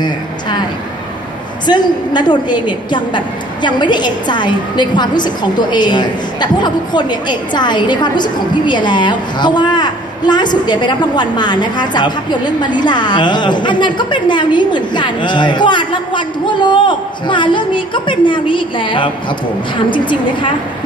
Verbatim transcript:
ใช่ซึ่งณดลเองเนี่ยยังแบบยังไม่ได้เอะใจในความรู้สึกของตัวเองแต่พวกเราทุกคนเนี่ยเอะใจในความรู้สึกของพี่เวียแล้วเพราะว่าล่าสุดเนี่ยไปรับรางวัลมานะคะจากภาพยนตร์เรื่องมาริลาอันนั้นก็เป็นแนวนี้เหมือนกันกวาดรางวัลทั่วโลกมาเรื่องนี้ก็เป็นแนวนี้อีกแล้วถามจริงๆนะคะ